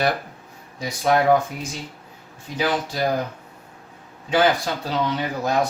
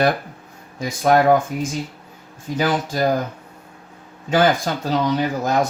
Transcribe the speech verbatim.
up, it'll slide off easy. If you don't, uh, you don't have something on there that allows